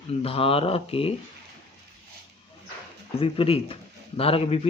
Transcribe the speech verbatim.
धारा के विपरीत धारा के विपरीत